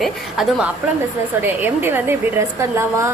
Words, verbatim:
அதுவும் அப்பளம் பிசினஸோட எம்டி வந்து இப்படி ட்ரெஸ் பண்ணலாமா